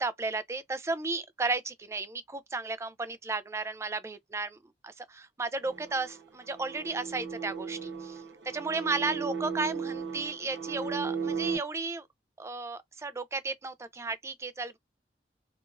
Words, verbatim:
वाटतं आपल्याला ते, तसं मी करायची की नाही मी खूप चांगल्या कंपनीत लागणार आणि मला भेटणार असं माझ्या डोक्यात अस म्हणजे ऑलरेडी असायचं त्या गोष्टी. त्याच्यामुळे मला लोकं काय म्हणतील याची एवढं म्हणजे एवढी अ, असं डोक्यात येत नव्हतं, की हां ठीक आहे चल